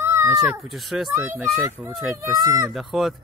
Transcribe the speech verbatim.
начать путешествовать, начать получать пассивный доход.